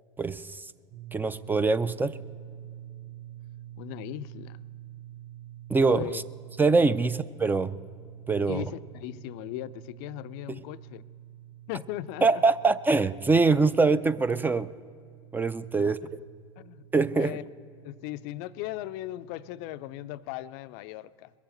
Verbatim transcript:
pues, que nos podría gustar. Una isla. Digo, Pues, sé de Ibiza, pero, Ibiza es pero, carísimo, olvídate. Si quieres dormir en un coche. sí, justamente por eso, por eso te decía. Eh, sí, si no quieres dormir en un coche, te recomiendo Palma de Mallorca.